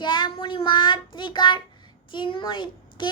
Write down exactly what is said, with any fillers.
তেমনই মাতৃকার চিন্ময়কে